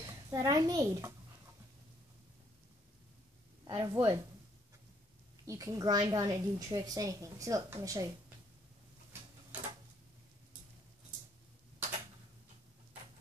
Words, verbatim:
that I made out of wood. You can grind on it, do tricks, anything. So look, let me show you.